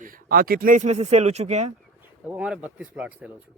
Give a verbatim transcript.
आ, कितने इसमें से सेल हो चुके हैं? वो हमारे बत्तीस प्लाट सेल हो चुके हैं।